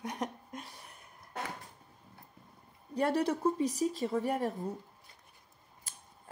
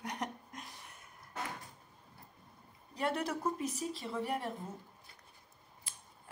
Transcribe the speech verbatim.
Il y a deux de coupe ici qui revient vers vous.